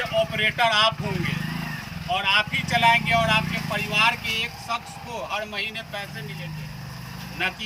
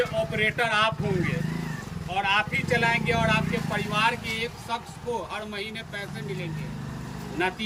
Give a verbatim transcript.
Operator आप होंगे और आप ही चलाएंगे और आपके परिवार के एक शख्स को हर महीने पैसे मिलेंगे।